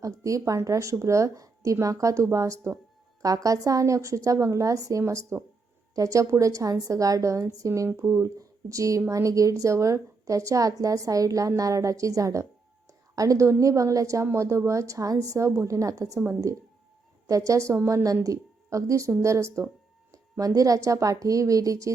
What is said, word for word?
अगदी पांढरा शुभ्र दिमाखात उभा असतो. काकाचा आणि अक्षूचा बंगला सेम असतो. त्याच्या पुढे छानसं गार्डन, स्विमिंग पूल, जिम आणि गेटजवळ त्याच्या आतल्या साईडला नारळाची झाडं आणि दोन्ही बंगल्याच्या मधोमध छानसं भोलेनाथाचं मंदिर. त्याच्यासमोर नंदी अगदी सुंदर असतो. मंदिराच्या पाठी वेलीची